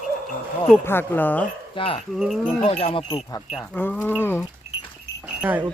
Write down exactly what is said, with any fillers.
ปลูกผักเหรอจ้าหลวงพ่อจะเอามาปลูกผักจ้าอ๋อใช่